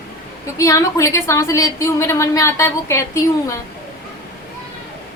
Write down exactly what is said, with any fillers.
क्योंकि यहाँ मैं खुल के सांस लेती हूँ, मेरे मन में आता है वो कहती हूँ मैं।